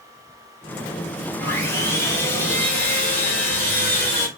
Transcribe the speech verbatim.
(no speech)